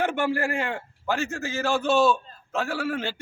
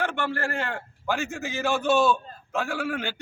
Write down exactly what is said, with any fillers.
సందర్భం లేని పరిస్థితికి ఈరోజు ప్రజలను నెట్టి